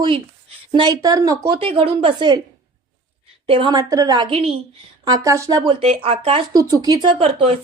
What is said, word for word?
होईल, नाहीतर नको ते घडून बसेल. तेव्हा मात्र रागिणी आकाशला बोलते, आकाश तू चुकीचं करतोय,